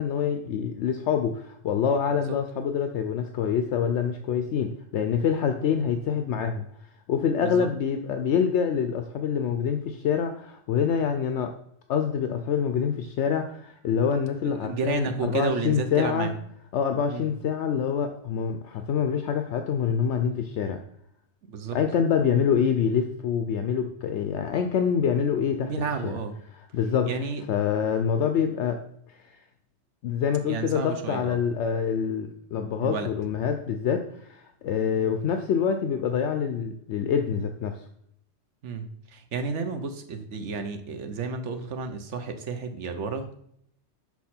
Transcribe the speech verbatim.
ان هو ي- لاصحابه، والله اعلم بقى بالظبط اصحابه دولت هيبقوا ناس كويسه ولا مش كويسين، لان في الحالتين هيتسحب معاهم. وفي الاغلب بالظبط بيبقى بيلجأ للاصحاب اللي موجودين في الشارع. وهنا يعني انا قصدي بالاصحاب الموجودين في الشارع اللي هو الناس اللي حرفيا جيرانك وكده واللي 24 نزلت تلعب معاهم. ساعه اه اربعة وعشرين ساعه، اللي هو هم حرفيا ما بيعملوش حاجه في حياتهم غير ان هم قاعدين في الشارع. ايا بالظبط كان بقى بيعملوا ايه، بيلفوا بيعملوا ك- ايا كان بيعملوا ايه تحت في بيلعبوا الشارع. اه. بالظبط. يعني فالموضوع بيبقى زي ما تقول يعني كده صعب ضغط شويه على اه. ال- آه، الأبهات الولد. والأمهات بالذات. آه، وفي نفس الوقت بيبقى ضياع لل- للابن ذات نفسه. امم يعني دايما بص، يعني زي ما انت قلت طبعا الصاحب ساحب يا لورا